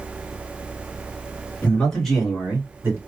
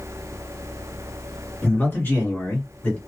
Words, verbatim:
In the month of January, the